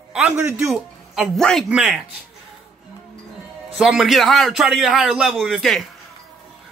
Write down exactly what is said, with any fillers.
I'm gonna do a rank match. So I'm gonna get a higher, try to get a higher level in this game.